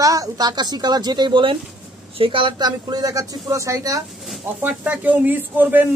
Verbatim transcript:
আকাশি কালার যেটাই বলেন সেই কালারটা আমি খুলে দেখাচ্ছি পুরো শাড়িটা। অফারটা কেউ মিস করবেন